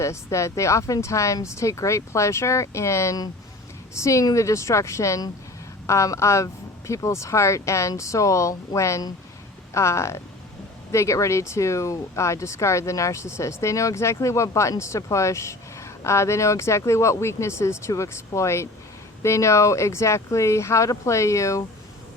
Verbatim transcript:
this, that they oftentimes take great pleasure in seeing the destruction um, of people's heart and soul when uh, they get ready to uh, discard the narcissist. They know exactly what buttons to push. Uh, they know exactly what weaknesses to exploit. They know exactly how to play you